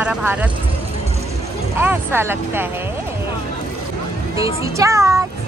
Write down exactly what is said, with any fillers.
हमारा भारत ऐसा लगता है। देसी चाट।